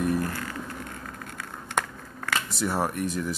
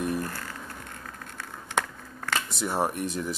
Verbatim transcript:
See how easy it is